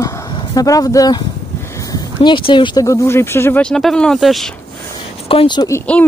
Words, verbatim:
naprawdę nie chcę już tego dłużej przeżywać. Na pewno też w końcu i im